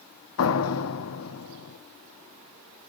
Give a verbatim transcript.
(no speech)